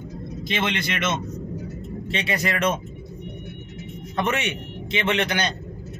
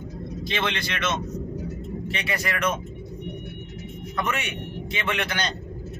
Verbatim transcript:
किए बोलियो सीडो के क्या सीडो हाँ बुरी किए बोलियो तने